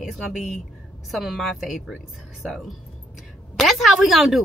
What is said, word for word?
It's gonna be some of my favorites. So that's how we gonna do it.